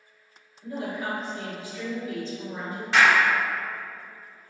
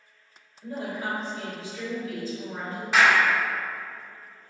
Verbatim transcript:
Another confiscated string of beads from around his waist.